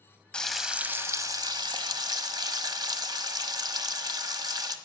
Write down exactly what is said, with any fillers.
(no speech)